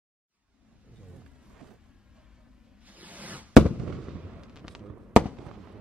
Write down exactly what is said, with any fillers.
(no speech)